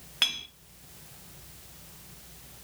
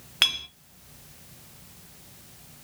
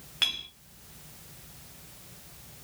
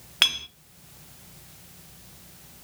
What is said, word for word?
(no speech)